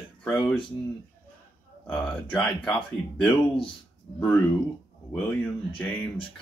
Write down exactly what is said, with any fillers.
Frozen, uh, dried coffee, Bill's Brew, William James